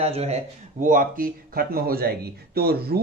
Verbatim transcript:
जो है वो आपकी खत्म हो जाएगी। तो रूट